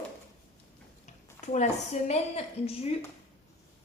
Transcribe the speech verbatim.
pour la semaine du